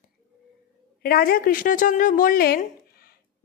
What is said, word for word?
রাজা কৃষ্ণচন্দ্র বললেন,